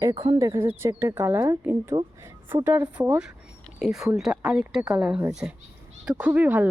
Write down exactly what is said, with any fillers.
এখন দেখা যাচ্ছে একটা কালার, কিন্তু ফোটার পর এই ফুলটা আরেকটা কালার হয়ে যায়, তো খুবই ভালো।